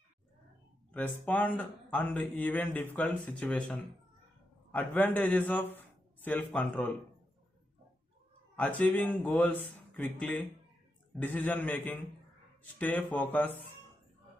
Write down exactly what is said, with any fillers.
Respond and even difficult situation. Advantages of self-control. Achieving goals quickly. Decision making. Stay focused.